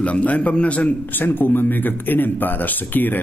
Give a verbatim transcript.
No enpä minä sen, sen kummemmin enempää tässä kiire